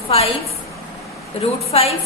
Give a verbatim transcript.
five root five